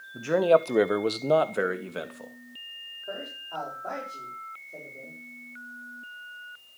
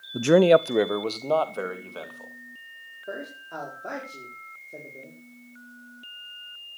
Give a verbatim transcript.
The journey up the river was not very eventful. "First, I'll bite you," said the bear.